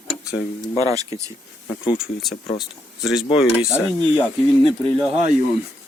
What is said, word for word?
Це барашки ці накручуються просто. З різьбою і все. А він ніяк, він не прилягає, він